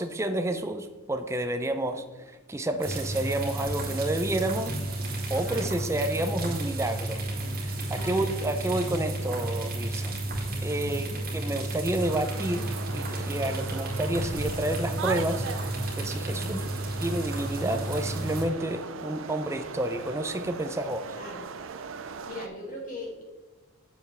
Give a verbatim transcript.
concepción de Jesús, porque deberíamos, quizá presenciaríamos algo que no debiéramos, o presenciaríamos un milagro. ¿A qué voy, a qué voy con esto, Lisa? Eh, que me gustaría debatir, y a lo que me gustaría sería traer las pruebas de si Jesús tiene divinidad o es simplemente un hombre histórico. No sé qué pensás vos.